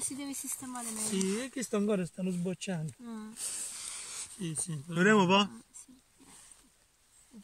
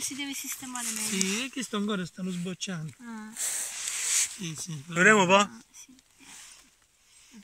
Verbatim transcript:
Si deve sistemare meglio. Sì, questo ancora stanno sbocciando. Ah. Sì, sì. Vedremo un po'? Ah, sì.